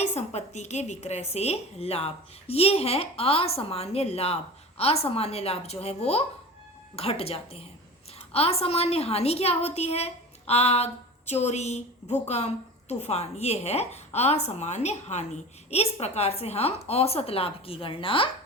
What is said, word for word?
संपत्ति के विक्रय से लाभ, ये है असामान्य लाभ। असामान्य लाभ जो है वो घट जाते हैं। असामान्य हानि क्या होती है? आग, चोरी, भूकंप, तूफान, ये है असामान्य हानि। इस प्रकार से हम औसत लाभ की गणना